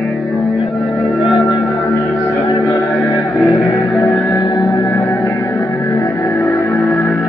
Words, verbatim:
(no speech)